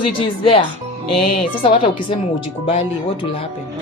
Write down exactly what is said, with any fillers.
It is there. Eh, sasa hata ukisema ujikubali, what will happen?